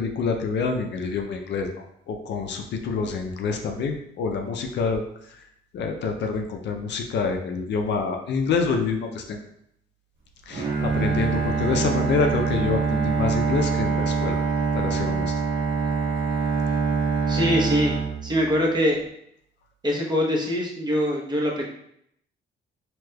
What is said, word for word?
película que vean en el idioma inglés, ¿no? O con subtítulos en inglés también, o la música, eh, tratar de encontrar música en el idioma en inglés o el idioma que estén aprendiendo, porque de esa manera creo que yo aprendí más inglés que en la escuela, para ser honesto. Sí, sí, sí, me acuerdo que eso que vos decís, yo, yo lo